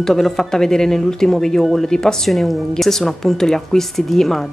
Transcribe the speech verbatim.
Ve l'ho fatta vedere nell'ultimo video haul di Passione Unghie. Questi sono appunto gli acquisti di maggio.